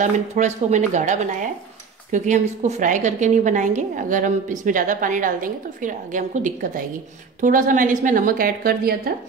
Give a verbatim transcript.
मैंने थोड़ा इसको मैंने गाढ़ा बनाया है, क्योंकि हम इसको फ्राई करके नहीं बनाएंगे। अगर हम इसमें ज़्यादा पानी डाल देंगे तो फिर आगे हमको दिक्कत आएगी। थोड़ा सा मैंने इसमें नमक ऐड कर दिया था